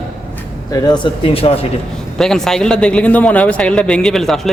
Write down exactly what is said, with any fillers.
এটা হচ্ছে তিনশো আশি টাকা। দেখেন সাইকেলটা দেখলে কিন্তু মনে হবে সাইকেলটা ভেঙে ফেলছে, আসলে